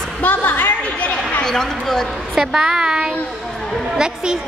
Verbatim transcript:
Mama, I already did it. Feet on the foot. Say bye. Lexi.